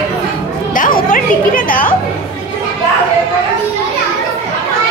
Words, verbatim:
দাও উপরে টিকিটা দাও।